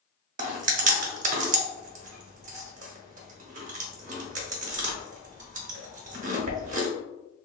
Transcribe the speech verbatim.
(no speech)